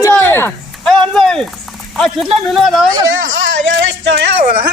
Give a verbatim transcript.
આ કેટલા મિલવા આવો ને આ રસ્તો આવો